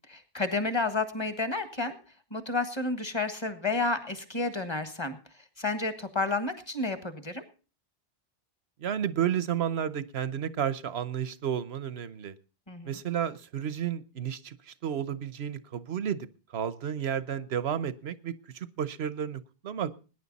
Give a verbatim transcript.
Kademeli azaltmayı denerken motivasyonum düşerse veya eskiye dönersem sence toparlanmak için ne yapabilirim? Yani, böyle zamanlarda kendine karşı anlayışlı olman önemli. Hı hı. Mesela sürecin iniş çıkışlı olabileceğini kabul edip kaldığın yerden devam etmek ve küçük başarılarını kutlamak